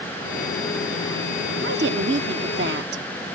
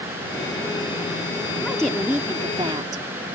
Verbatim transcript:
Why didn't we think of that?